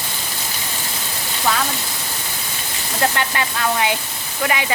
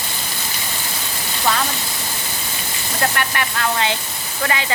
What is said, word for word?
ฟ้ามันมันจะแป๊บๆเอาไงก็ได้